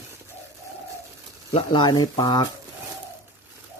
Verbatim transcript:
ละลายในปาก